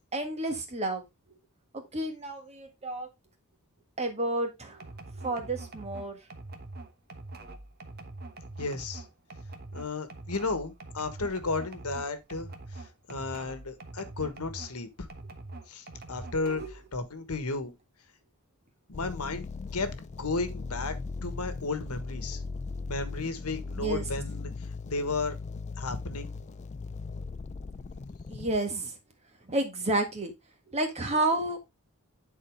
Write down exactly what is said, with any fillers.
Endless love. Okay, now we talk about for this more. Yes. Uh, you know, after recording that, uh, and I could not sleep. After talking to you, my mind kept going back to my old memories. Memories we ignored Yes, when they were happening. yes, exactly. Like how